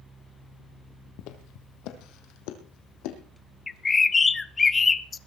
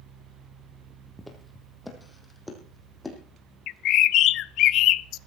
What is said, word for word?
(no speech)